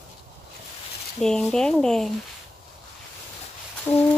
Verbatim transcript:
แดงแดงแดง